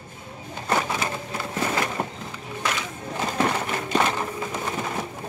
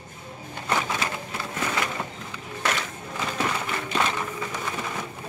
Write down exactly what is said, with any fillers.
(no speech)